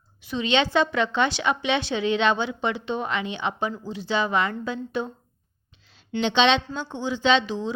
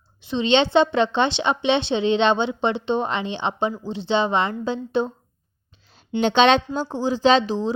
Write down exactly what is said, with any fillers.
सूर्याचा प्रकाश आपल्या शरीरावर पडतो आणि आपण ऊर्जावान बनतो. नकारात्मक ऊर्जा दूर